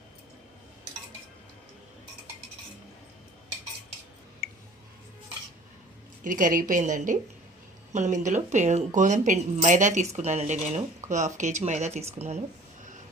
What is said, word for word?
ఇది కరిగిపోయిందండి. మనం ఇందులో గోధుమ పిండి మైదా తీసుకున్నానండి, నేను ఒక హాఫ్ కేజీ మైదా తీసుకున్నాను.